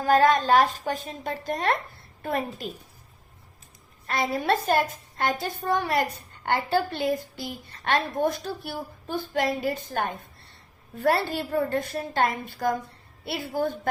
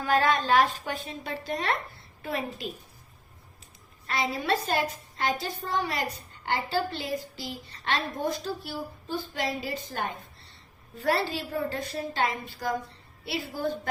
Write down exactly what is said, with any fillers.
हमारा last question पढ़ते हैं twenty. Animus X hatches from eggs at a place P and goes to Q to spend its life. When reproduction times come, it goes back